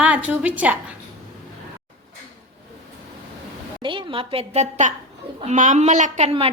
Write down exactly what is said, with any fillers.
చూపించా మా పెద్దత్త మా అమ్మ లెక్క అనమాట.